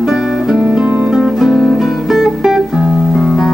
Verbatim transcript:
(no speech)